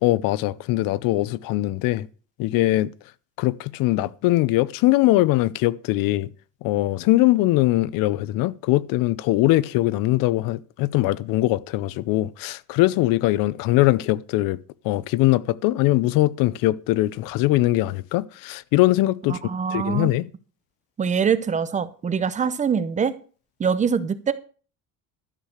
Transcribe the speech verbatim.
어, 맞아. 근데 나도 어디서 봤는데 이게 그렇게 좀 나쁜 기업, 충격 먹을 만한 기업들이 어, 생존 본능이라고 해야 되나? 그것 때문에 더 오래 기억에 남는다고 하- 했던 말도 본 것 같아가지고 그래서 우리가 이런 강렬한 기억들을 어, 기분 나빴던 아니면 무서웠던 기억들을 좀 가지고 있는 게 아닐까? 이런 생각도 좀 들긴 아, 하네. 뭐 예를 들어서 우리가 사슴인데 여기서 늑대